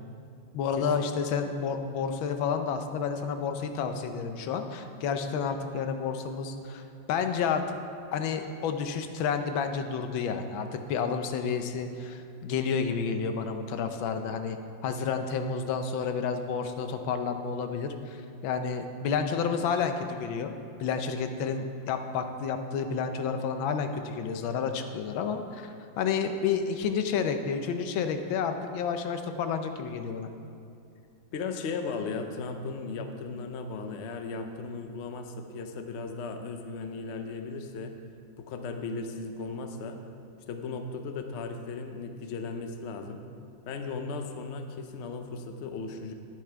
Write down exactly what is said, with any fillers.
Bu arada işte sen bor borsaya falan da aslında ben de sana borsayı tavsiye ederim şu an. Gerçekten artık yani borsamız bence artık hani o düşüş trendi bence durdu yani. Artık bir alım seviyesi geliyor gibi geliyor bana bu taraflarda. Hani Haziran Temmuz'dan sonra biraz borsada toparlanma olabilir. Yani bilançolarımız hala kötü geliyor. Bilanç şirketlerin yap, baktı, yaptığı bilançolar falan hala kötü geliyor. Zarar açıklıyorlar ama hani bir ikinci çeyrekte, üçüncü çeyrekte artık yavaş yavaş toparlanacak gibi geliyor bana. Biraz şeye bağlı ya, Trump'ın yaptırımlarına bağlı. Eğer yaptırım uygulamazsa, piyasa biraz daha özgüvenli ilerleyebilirse, bu kadar belirsizlik olmazsa, işte bu noktada da tariflerin neticelenmesi lazım. Bence ondan sonra kesin alım fırsatı oluşacak.